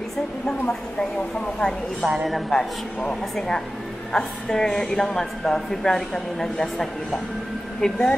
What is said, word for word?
Excited ako makita yung kamukha ni Ivana ng batch ko. Kasi nga, after ilang months ba, February kami nag-last nag-iba. February